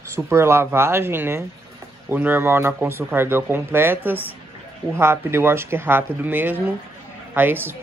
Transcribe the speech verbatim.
super lavagem, né? O normal na Consul Cargão completas. O rápido eu acho que é rápido mesmo. Aí esses